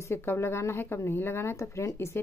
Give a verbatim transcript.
इसे कब लगाना है कब नहीं लगाना है। तो फ्रेंड इसे